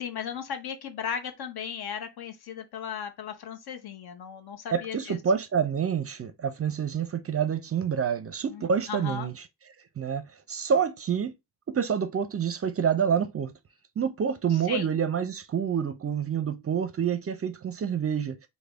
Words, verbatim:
Sim, mas eu não sabia que Braga também era conhecida pela pela francesinha, não não É sabia porque disso. supostamente a francesinha foi criada aqui em Braga, Hum, aham. supostamente, né. Só que o pessoal do Porto diz que foi criada lá no Porto. No Porto o molho Sim. ele é mais escuro, com o vinho do Porto, e aqui é feito com cerveja.